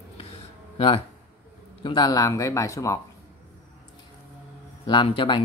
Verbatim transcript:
Rồi chúng ta làm cái bài số một, làm cho bàn